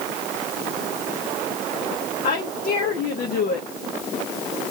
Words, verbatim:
I dare you to do it.